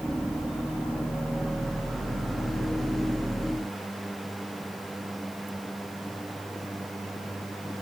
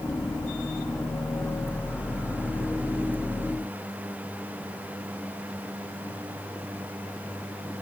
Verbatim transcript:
(no speech)